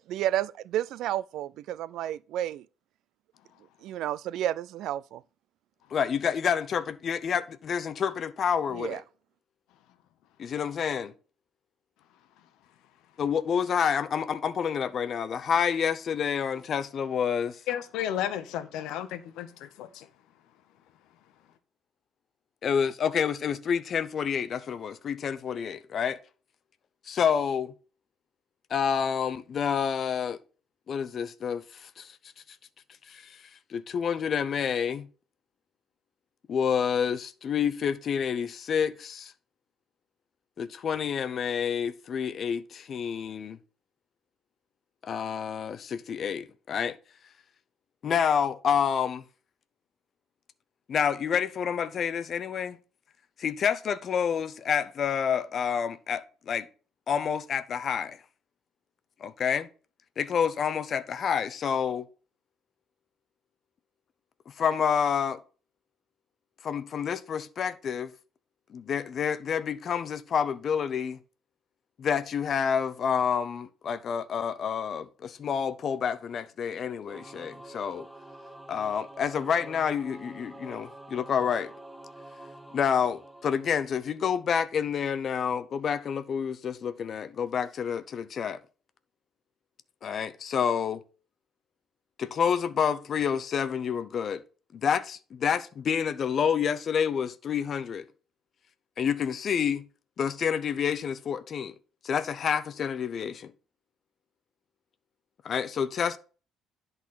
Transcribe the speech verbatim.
Yeah, that's this is helpful because I'm like, wait, you know. So yeah, this is helpful. Right, you got you got to interpret. You, you have there's interpretive power with Yeah. it. You see what I'm saying? So what, what was the high? I'm, I'm I'm pulling it up right now. The high yesterday on Tesla was It was three eleven something. I don't think we went to three fourteen. it was okay. It was it was three ten forty eight. That's what it was. Three ten forty eight. Right. So um the what is this the the two hundred M A was three fifteen eighty six. The twenty M A three eighteen uh sixty-eight, right? Now, um now you ready for what I'm about to tell you this anyway? See, Tesla closed at the um at like almost at the high. Okay? They closed almost at the high. So from uh from from this perspective, there there there becomes this probability that you have um like a a, a, a small pullback the next day anyway, Shay. So um, as of right now, you, you you you know you look all right. Now, but again, so if you go back in there now, go back and look what we was just looking at. Go back to the to the chat. All right. So to close above three oh seven, you were good. That's that's being at the low yesterday was three hundred, and you can see the standard deviation is fourteen. So that's a half a standard deviation. All right. So test